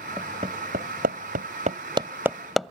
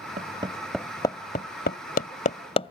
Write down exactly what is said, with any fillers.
(no speech)